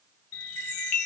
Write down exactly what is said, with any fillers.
(no speech)